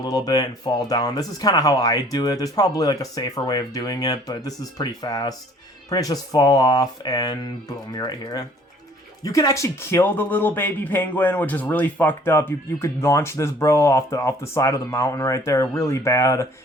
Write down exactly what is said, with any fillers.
a little bit and fall down. This is kind of how I do it. There's probably like a safer way of doing it, but this is pretty fast. Pretty much just fall off and boom, you're right here. You can actually kill the little baby penguin, which is really fucked up. You you could launch this bro off the off the side of the mountain right there. Really bad.